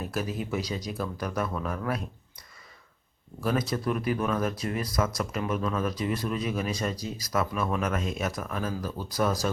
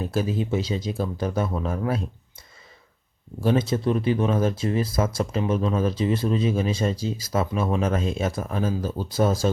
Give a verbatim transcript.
कधीही पैशाची कमतरता होणार नाही. गणेश चतुर्थी दोन हजार चोवीस सात सप्टेंबर दोन हजार चोवीस रोजी गणेशाची स्थापना होणार आहे. याचा आनंद उत्साह